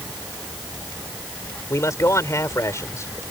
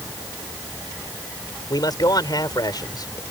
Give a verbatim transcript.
We must go on half rations.